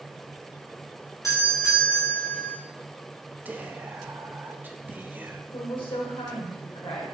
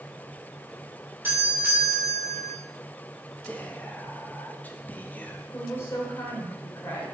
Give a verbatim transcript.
Dare to be you. It was so kind, he cried.